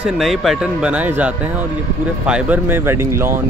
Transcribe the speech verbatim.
से नए पैटर्न बनाए जाते हैं और ये पूरे फाइबर में वेडिंग लॉन